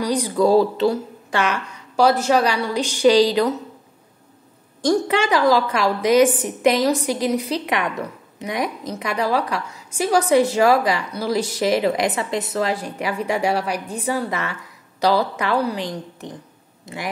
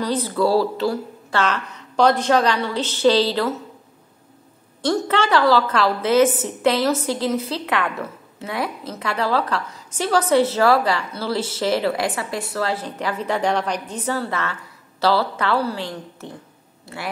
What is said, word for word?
no esgoto, tá? Pode jogar no lixeiro. Em cada local desse tem um significado, né? Em cada local. Se você joga no lixeiro, essa pessoa, gente, a vida dela vai desandar totalmente, né?